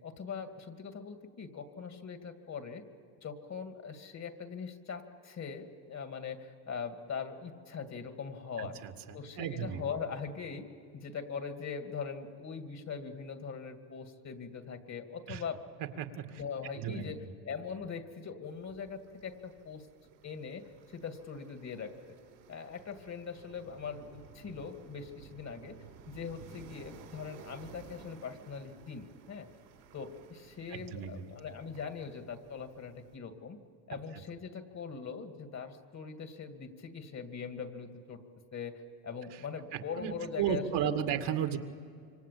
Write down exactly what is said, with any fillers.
অথবা সত্যি কথা বলতে কি কখন আসলে এটা করে, যখন আ সে একটা জিনিস চাচ্ছে আ মানে আ তার ইচ্ছা যে এরকম হওয়ার। আচ্ছা, আচ্ছা। তো সে এটা একদমই। হওয়ার আগেই যেটা করে যে ধরেন ওই বিষয়ে বিভিন্ন ধরনের পোস্টে দিতে থাকে অথবা আ হয় কি একদমই, যে একদমই। এমনও দেখছি যে অন্য জায়গা থেকে একটা পোস্ট এনে সে তার স্টোরিতে দিয়ে রাখছে। অ্যা একটা ফ্রেন্ড আসলে আমার ছিল বেশ কিছুদিন আগে যে হচ্ছে গিয়ে ধরেন আমি তাকে আসলে পার্সোনালি চিনি, হ্যাঁ? তো সে একদমই, আ একদমই। মানে আমি জানিও যে তার চলাফেরাটা কিরকম এবং আচ্ছা, সে আচ্ছা। যেটা করল যে তার স্টোরিতে সে দিচ্ছে কি সে বি এম ডব্লিউ তে চড়তেছে এবং মানে বড়, বড় জায়গায় পোস্ট আসলে করা বা দেখানোর যে